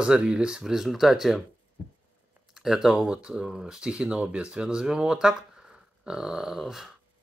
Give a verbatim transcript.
разорились в результате этого вот стихийного бедствия, назовем его так,